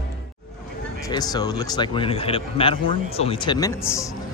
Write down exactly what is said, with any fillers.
Okay, so it looks like we're gonna head up Matterhorn. It's only ten minutes.